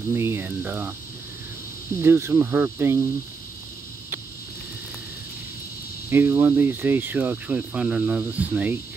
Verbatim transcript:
me and uh, do some herping. Maybe one of these days she'll actually find another snake.